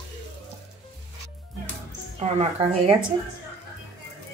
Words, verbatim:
আমার মাখা হয়ে গেছে।